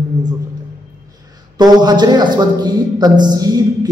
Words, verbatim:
Use हो सकता है। तो हजरे अस्वद की तनसीब